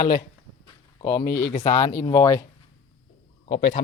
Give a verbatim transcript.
เลยก็มีเอกสารอินวอยก็ไปทำ